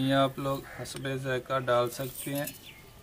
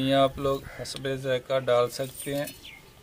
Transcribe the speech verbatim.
ये आप लोग हस्बे ज़ायक़ा डाल सकते हैं।